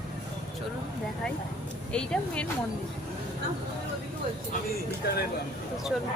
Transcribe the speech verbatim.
চলুন দেখাই, এইটা মেন মন্দির। চলুন